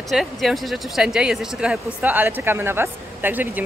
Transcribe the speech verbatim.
Dzieją się rzeczy wszędzie, jest jeszcze trochę pusto, ale czekamy na Was, także widzimy.